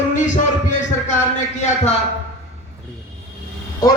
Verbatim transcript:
उन्नीस सौ रुपये सरकार ने किया था